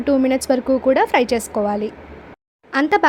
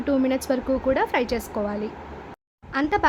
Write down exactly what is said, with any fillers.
Two minutes వరకు కూడా fry చేసుకోవాలి. అంత